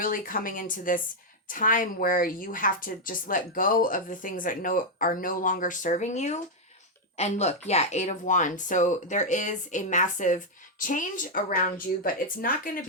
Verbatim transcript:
really coming into this time where you have to just let go of the things that no are no longer serving you. And look, yeah, Eight of Wands. So there is a massive change around you, but it's not going to